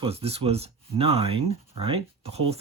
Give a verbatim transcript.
was this was nine, right? The whole